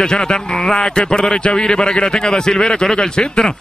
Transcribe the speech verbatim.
Jonathan Rack por derecha, Vire para que la tenga Da Silveira, coloca el centro.